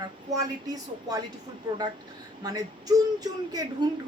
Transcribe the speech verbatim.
quality so qualityful product, মানে চুন চুনকে ঢুন